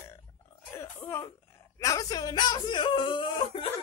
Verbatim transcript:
老鼠，老鼠。